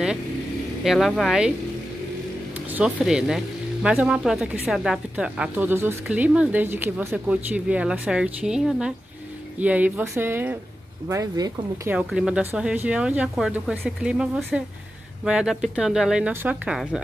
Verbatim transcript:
né? Ela vai sofrer, né? Mas é uma planta que se adapta a todos os climas, desde que você cultive ela certinho, né? E aí você vai ver como que é o clima da sua região, e de acordo com esse clima você vai adaptando ela aí na sua casa.